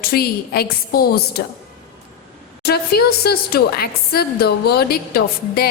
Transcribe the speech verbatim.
tree exposed, refuses to accept the verdict of death